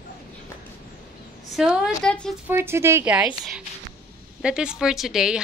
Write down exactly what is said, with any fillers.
So that's it for today, guys. That is for today.